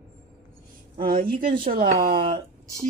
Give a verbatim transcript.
呃，一根收了七。